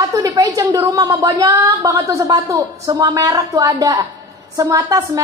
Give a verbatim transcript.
Sepatu dipajang di rumah mah banyak banget tuh sepatu. Semua merek tuh ada. Semua tas merek.